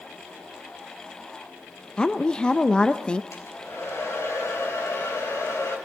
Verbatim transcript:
Haven't we had a lot of things?